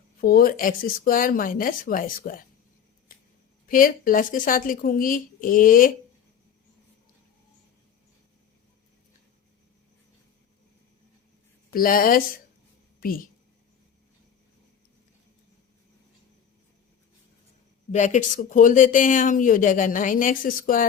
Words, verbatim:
Four x square minus Y square. फिर plus के साथ लिखूंगी ए प्लस बी, ब्रैकेट्स को खोल देते हैं हम, ये हो जाएगा नाइन एक्स स्क्वायर